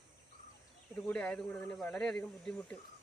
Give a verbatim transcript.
ഇതുകൂടി ആയതുകൊണ്ട് തന്നെ വളരെയധികം ബുദ്ധിമുട്ട്